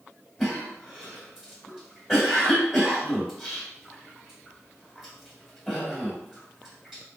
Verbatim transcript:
(no speech)